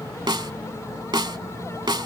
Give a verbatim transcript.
(no speech)